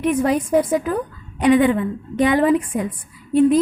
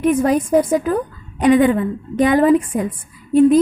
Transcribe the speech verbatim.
It is vice versa to another one, galvanic cells. In these